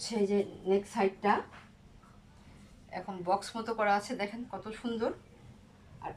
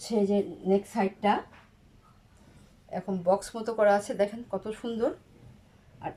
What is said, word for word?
সেই যে নেক সাইডটা এখন বক্স মতো করা আছে, দেখেন কত সুন্দর। আর